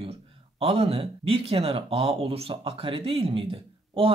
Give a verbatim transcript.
Alanı bir kenarı A olursa A kare değil miydi?